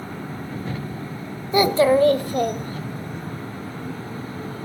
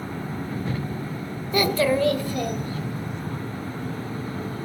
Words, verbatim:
The dirty fish.